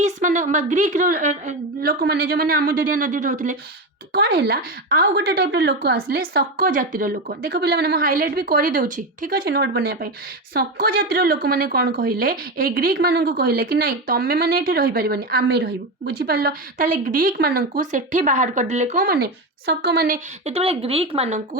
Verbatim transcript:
ମାନେ ଗ୍ରୀକ୍ର ଲୋକମାନେ ଯେଉଁମାନେ ଆମ ଦରିଆ ନଦୀରେ ରହୁଥିଲେ କ'ଣ ହେଲା ଆଉ ଗୋଟେ ଟାଇପ୍ର ଲୋକ ଆସିଲେ ଶକ ଜାତିର ଲୋକ। ଦେଖ ପିଲାମାନେ ମୁଁ ହାଇଲାଇଟ୍ ବି କରିଦେଉଛି ଠିକ୍ ଅଛି ନୋଟ୍ ବନେଇବା ପାଇଁ। ଶକ ଜାତିର ଲୋକମାନେ କ'ଣ କହିଲେ ଏଇ ଗ୍ରୀକ୍ ମାନଙ୍କୁ କହିଲେ କି ନାଇଁ ତମେମାନେ ଏଠି ରହିପାରିବନି ଆମେ ରହିବୁ। ବୁଝିପାରିଲ ତାହେଲେ ଗ୍ରୀକ୍ ମାନଙ୍କୁ ସେଠି ବାହାର କରିଦେଲେ କେଉଁମାନେ ଶକମାନେ। ଯେତେବେଳେ ଗ୍ରୀକ୍ ମାନଙ୍କୁ